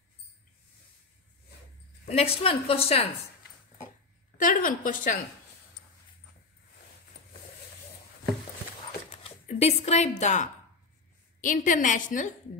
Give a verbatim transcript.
Next one, questions. Third one, question. Describe the International